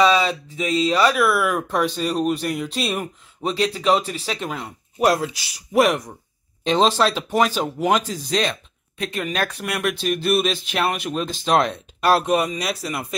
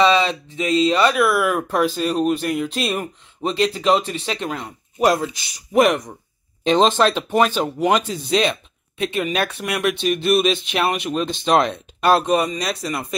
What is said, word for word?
uh, the other person who was in your team will get to go to the second round. Whatever, whatever. It looks like the points are one to zip. Pick your next member to do this challenge and we'll get started. I'll go up next and I'll